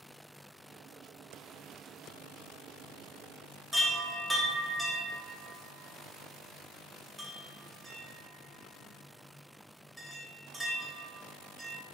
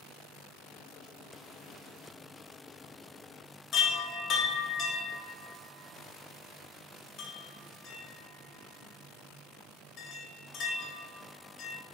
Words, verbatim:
(no speech)